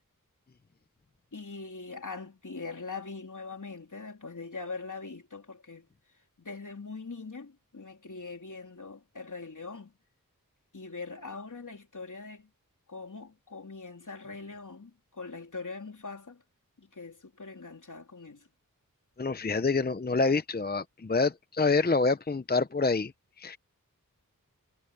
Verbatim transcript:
Y antier la vi nuevamente después de ya haberla visto porque desde muy niña me crié viendo El Rey León y ver ahora la historia de cómo comienza El Rey León con la historia de Mufasa y quedé súper enganchada con eso. Bueno, fíjate que no, no la he visto. ah, Voy a, a ver, la voy a apuntar por ahí.